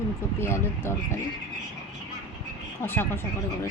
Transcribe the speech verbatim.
ফুলকপি আলুর তরকারি কষা কষা করে করে